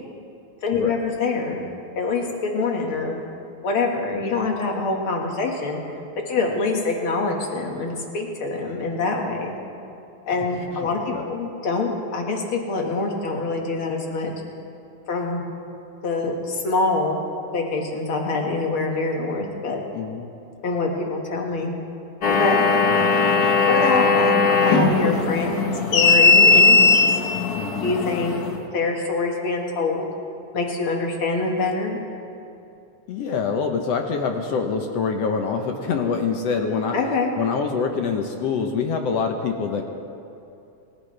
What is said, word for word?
Then whoever's there, at least good morning or whatever. You don't have to have a whole conversation, but you at least acknowledge them and speak to them in that way. And a lot of people don't, I guess people up north don't really do that as much. From the small vacations I've had anywhere near north, but, mm-hmm. and what people tell me. But about your friends or even enemies, do you think their stories being told makes you understand them better? Yeah, a little bit. So I actually have a short little story going off of kind of what you said. When I okay. when I was working in the schools, we have a lot of people that